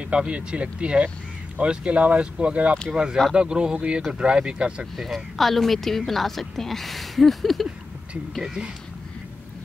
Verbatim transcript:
काफ़ी अच्छी लगती है। और इसके अलावा इसको अगर आपके पास ज़्यादा ग्रो हो गई है तो ड्राई भी कर सकते हैं, आलू मेथी भी बना सकते हैं। ठीक है जी।